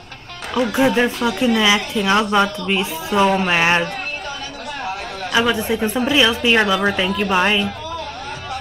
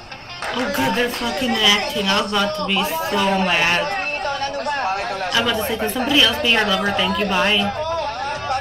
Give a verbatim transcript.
Oh god, they're fucking acting. I was about to be so mad. I was about to say, can somebody else be your lover? Thank you, bye.